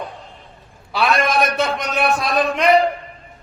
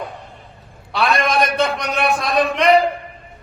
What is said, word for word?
आने वाले दस पंद्रह सालों में